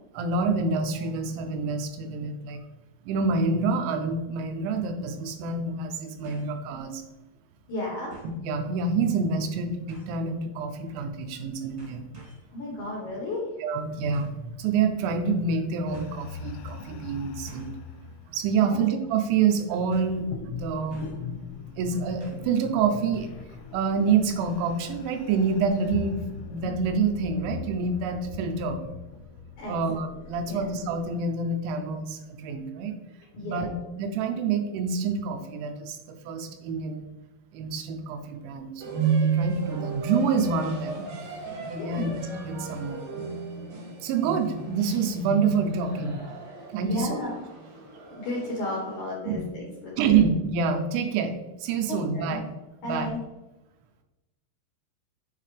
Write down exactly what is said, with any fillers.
A lot of industrialists have invested in it. Like, you know, Mahindra, Anand Mahindra, the businessman who has these Mahindra cars. Yeah. Yeah, yeah, he's invested big time into coffee plantations in India. Oh my God, really? Yeah, yeah. So they are trying to make their own coffee, coffee beans, and so yeah, filter coffee is all the is uh, filter coffee uh, needs concoction, right? They need that little that little thing, right? You need that filter. Exactly. Uh, that's what the Yes. South Indians and the Tamils drink, right? But Yeah. they're trying to make instant coffee. That is the first Indian instant coffee brand. So they're trying to do that. Drew is one of them, and they are invested in some more. So good. This was wonderful talking. Thank you so Yeah. much. Good to talk about these things with you. Yeah, take care. See you Take soon. care. Bye. Bye. Bye.